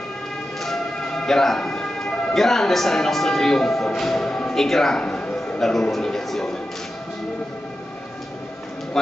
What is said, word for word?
Grande, grande sarà il nostro trionfo e grande la loro umiliazione.